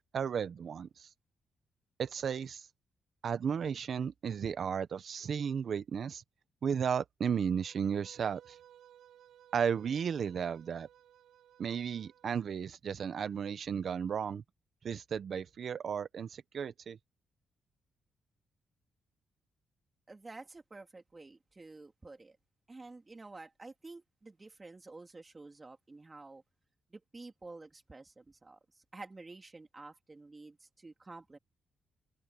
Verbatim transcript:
I read once. It says, admiration is the art of seeing greatness without diminishing yourself. I really love that. Maybe envy is just an admiration gone wrong, twisted by fear or insecurity. That's a perfect way to put it. And you know what? I think the difference also shows up in how the people express themselves. Admiration often leads to compliment,